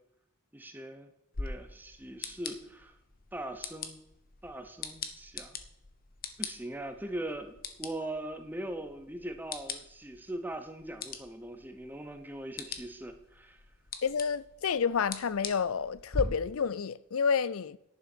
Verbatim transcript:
一些对啊喜事大声大声响，不行啊，这个我没有理解到喜事大声讲是什么东西，你能不能给我一些提示？其实这句话它没有特别的用意，因为你